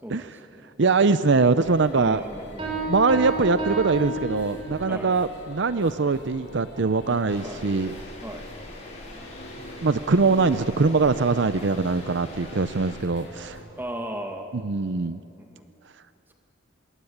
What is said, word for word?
いや、いいですね。私もなんか、周りでやっぱりやってる方はいるんですけど、なかなはい。か何を揃えていいかっていうのもわからないし、はい。まず車もないんで、ちょっと車から探さないといけなくなるかなっていう気がしますけど、あうあ。ん。うん。